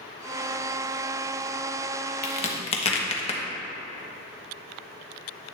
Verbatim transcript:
(no speech)